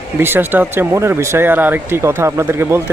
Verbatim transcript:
বিশ্বাসটা হচ্ছে মনের বিষয়। আর আরেকটি কথা আপনাদেরকে বলতে